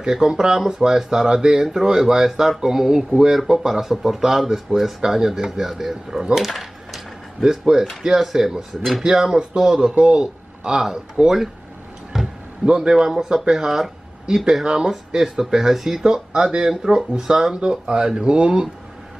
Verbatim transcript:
que compramos va a estar adentro y va a estar como un cuerpo para soportar después caña desde adentro, ¿no? Después, ¿qué hacemos? Limpiamos todo con alcohol, donde vamos a pejar, y pejamos este pejacito adentro usando algún